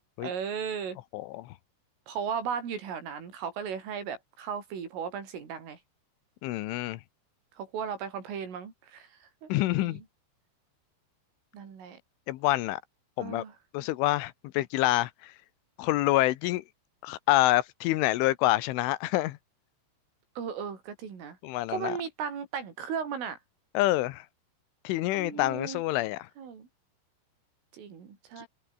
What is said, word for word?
เฮ้เอย โอ้อ โฮ เพราะว่าบ้านอยู่แถวนั้น เขาก็เลยให้แบบเข้าฟรี เพราะว่ามันเสียงดังไง อืม เขากลัวเราไปคอมเพลนมั้ง อืม นั่นแหละ F1 อะ ผเมแบบออ รู้สึกว่า มันเป็นกีฬาคนรวยยิ่ง ค อ่า ทีมไหนรวยกว่าชนะ เออ ๆ ก็จริงนะ ประมาณกน็มันน่ะ มีตังค์แต่งเครื่องมันอะ เออ ทีมที่ไอม่ืมีตังค์จะสู้ม อะไรอะ ใช่ จริง ใช่